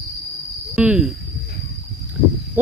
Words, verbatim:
Hmm.